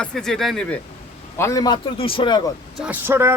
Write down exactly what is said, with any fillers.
আজকে যেটাই নেবে অনলি মাত্র দুশো টাকা, চারশো টাকা